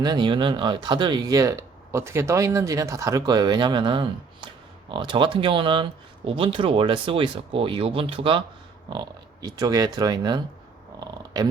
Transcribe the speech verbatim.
있는 이유는 어, 다들 이게 어떻게 떠 있는지는 다 다를 거예요. 왜냐면은 어, 저 같은 경우는 우분투를 원래 쓰고 있었고 이 우분투가 어, 이쪽에 들어있는 어,